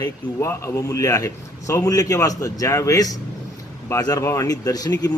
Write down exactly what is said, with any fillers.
किंवा अवमूल्य आहे. स्वमूल्य केव्हा असतं? ज्यावेळेस बाजारभाव आणि दर्शनी किंमत